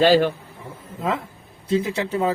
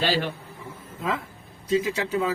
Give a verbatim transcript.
যাই হোক, হ্যাঁ তিনটে চারটে